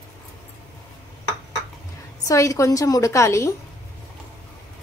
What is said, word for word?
So ఇది కొంచెం ఉడకాలి.